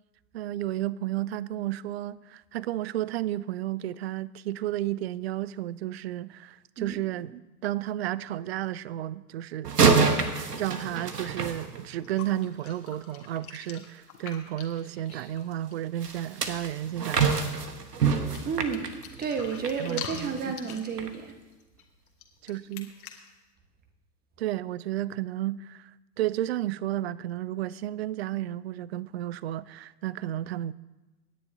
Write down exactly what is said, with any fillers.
呃，有一个朋友，他跟我说，他跟我说，他女朋友给他提出的一点要求就是，就嗯。是当他们俩吵架的时候，就是让他就是只跟他女朋友沟通，而不是跟朋友先打电话，或者跟家家里人先打电话。嗯，对，我觉得我非常赞同这一点。就是，对，我觉得可能，对，就像你说的吧，可能如果先跟家里人或者跟朋友说，那可能他们